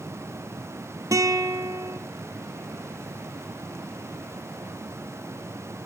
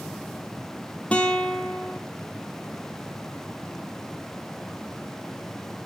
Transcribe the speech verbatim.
(no speech)